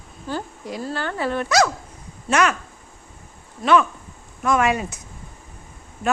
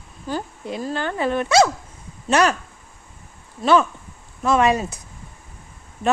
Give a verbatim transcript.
என்ன நிலவரி? No no no violent.